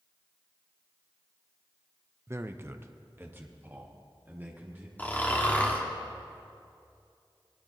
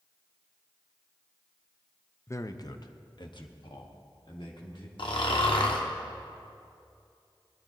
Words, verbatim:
Very good, answered Paul, and they continued.